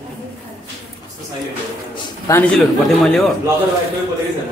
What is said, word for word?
पानी चाहिँ ल्याउनु पर्थ्यो मैले हो।